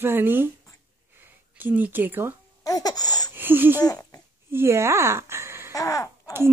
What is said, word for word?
Bunny, can you giggle? Yeah. Can